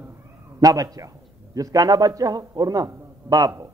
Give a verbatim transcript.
ना बच्चा हो, जिसका ना बच्चा हो और ना बाप हो।